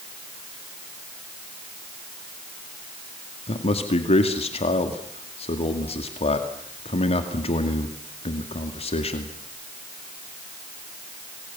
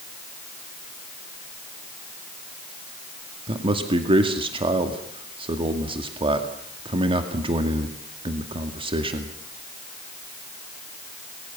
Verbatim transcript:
That must be Grace's child, said old Missus Platt, coming up and joining in the conversation.